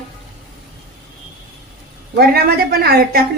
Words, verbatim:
वरणामध्ये पण हळद टाकली